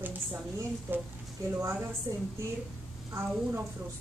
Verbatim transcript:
pensamiento que lo haga sentir a uno frustrado.